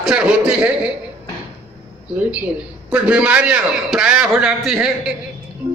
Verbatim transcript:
अक्सर होती है, कुछ बीमारियां प्राय हो जाती है।